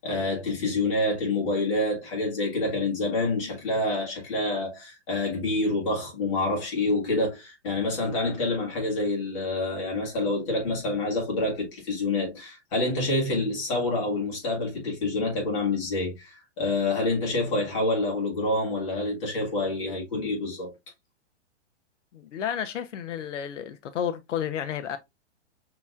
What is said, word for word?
آآ التلفزيونات، الموبايلات، حاجات زي كده كانت زمان شكلها شكلها آآ كبير وضخم وما أعرفش إيه وكده. يعني مثلًا تعالَ نتكلم عن حاجة زي ال يعني مثلًا لو قُلت لك مثلًا عايز آخُد رأيك في التلفزيونات، هل أنت شايف ال الثورة أو المستقبل في التلفزيونات هيكون عامل إزاي؟ آآ هل أنت شايفه هيتحول لهولوجرام والّا هل أنت شايفه هي هيكون إيه بالضبط؟ لأ، أنا شايف إن ال ال التطوّر القادم يعني هيبقى